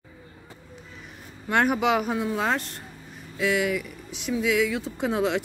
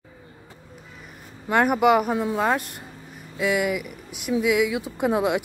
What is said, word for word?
Merhaba hanımlar. Ee, şimdi YouTube kanalı